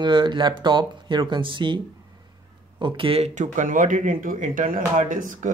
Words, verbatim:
uh, laptop. Here you can see. Okay, to convert it into internal hard disk,